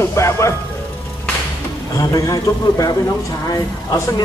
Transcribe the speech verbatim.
แบบวะเป็นไงจบรูปแบบไปน้องชายเอาสัก